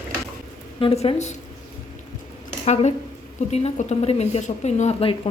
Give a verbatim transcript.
ನೋಡಿ ಫ್ರೆಂಡ್ಸ್, ಆಗಲೇ ಪುದೀನ, ಕೊತ್ತಂಬರಿ, ಮೆಂತ್ಯ ಸೊಪ್ಪು ಇನ್ನೂ ಅರ್ಧ ಇಟ್ಕೊಂಡು